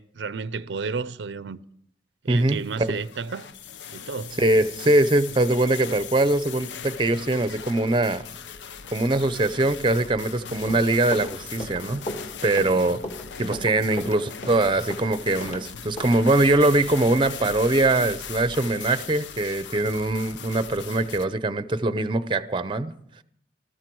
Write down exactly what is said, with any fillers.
realmente poderoso, digamos, el que Ujú, más se tal- destaca de todos. Sí, sí, sí, haz de cuenta que tal cual, haz de cuenta que ellos tienen así como una, como una asociación que básicamente es como una liga de la justicia, ¿no? Pero, y pues tienen incluso así como que, un- es, es como, bueno, yo lo vi como una parodia slash homenaje, que tienen un- una persona que básicamente es lo mismo que Aquaman.